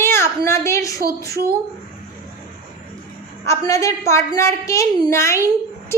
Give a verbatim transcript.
আপনাদের শত্রু আপনাদের পার্টনারকে নাইনটি